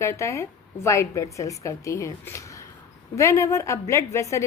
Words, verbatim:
करता है, white blood cells करती हैं। Whenever a blood vessel